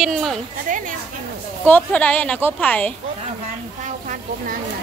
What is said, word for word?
กินหมื่นกบเท่าไรนะกบไผ่เก้าพันเก้าพันกบนั่งนะ